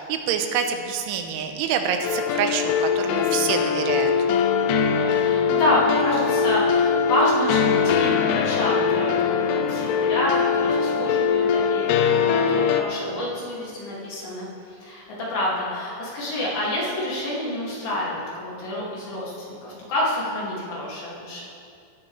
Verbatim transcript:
и поискать объяснение или обратиться к врачу, которому все доверяют. Да, мне кажется, важно, чтобы те врача, которые все доверяют, которые заслуживают доверия, которые хорошие отзывы везде написаны. Это правда. А скажи, а если решение не устраивает кого-то из родственников, то как сохранить хорошие отношения?